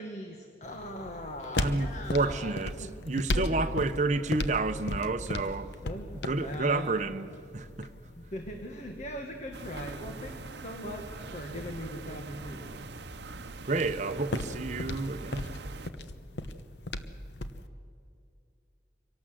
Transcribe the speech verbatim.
Unfortunate. You still walk away thirty-two thousand though, so good wow. good effort. And yeah, it was a good try. Well, thanks so much for giving me the opportunity. Great. I uh, hope to see you again.